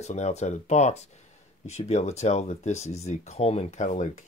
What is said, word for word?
on the outside of the box, you should be able to tell that this is the Coleman catalytic